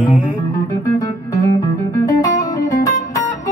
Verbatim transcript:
(no speech)